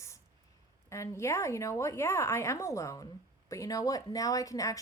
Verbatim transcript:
And yeah, you know what? Yeah, I am alone. But you know what? Now I can actually